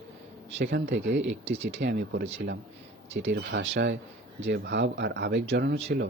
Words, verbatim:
সেখান থেকে একটি চিঠি আমি পড়েছিলাম। চিঠির ভাষায় যে ভাব আর আবেগ জড়ানো ছিল